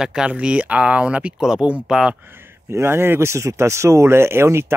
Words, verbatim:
attaccarli a una piccola pompa, rimanere questo sotto al sole e ogni tanto